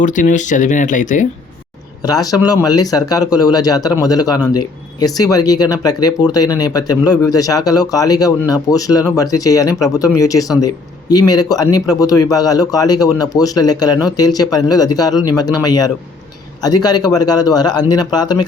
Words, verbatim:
పూర్తి న్యూస్ చదివినట్లయితే రాష్ట్రంలో మళ్లీ సర్కారు కొలువుల జాతర మొదలు కానుంది. ఎస్సీ వర్గీకరణ ప్రక్రియ పూర్తయిన నేపథ్యంలో వివిధ శాఖల్లో ఖాళీగా ఉన్న పోస్టులను భర్తీ చేయాలని ప్రభుత్వం యోచిస్తుంది. ఈ మేరకు అన్ని ప్రభుత్వ విభాగాల్లో ఖాళీగా ఉన్న పోస్టుల లెక్కలను తేల్చే పనిలో అధికారులు నిమగ్నమయ్యారు. అధికారిక వర్గాల ద్వారా అందిన ప్రాథమిక